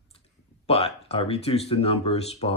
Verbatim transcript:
But I reduced the numbers by